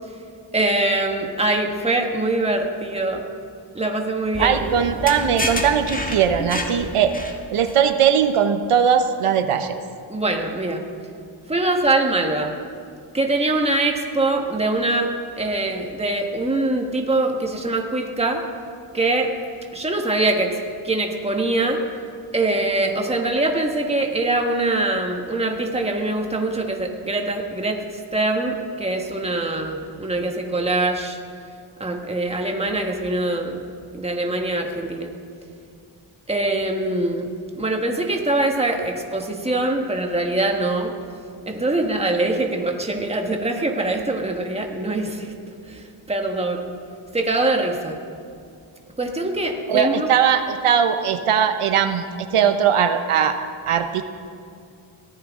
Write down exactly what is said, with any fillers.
Eh, ay, fue muy divertido. La pasé muy bien. Ay, contame, contame qué hicieron. Así, eh, el storytelling con todos los detalles. Bueno, mira. Fuimos al Malva, que tenía una expo de, una, eh, de un tipo que se llama Quitka, que yo no sabía que ex, quién exponía. Eh, o sea, en realidad pensé que era una, una artista que a mí me gusta mucho, que es Greta, Greta Stern, que es una, una que hace collage eh, alemana, que se vino de Alemania a Argentina. Eh, bueno, pensé que estaba esa exposición, pero en realidad no. Entonces nada, le dije que, che, mira, te traje para esto, pero en realidad no es esto. Perdón. Se cagó de risa. Cuestión que... Bueno, estaba, estaba, estaba, era este otro ar, a, artista